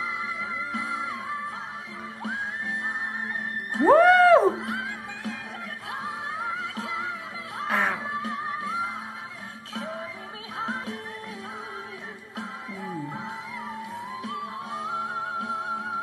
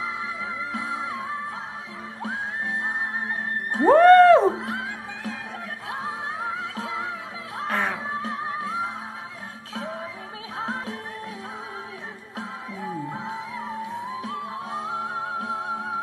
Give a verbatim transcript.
Woo! Ow.